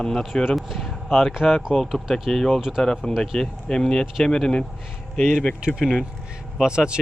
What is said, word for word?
anlatıyorum. Arka koltuktaki, yolcu tarafındaki emniyet kemerinin, airbag tüpünün vasat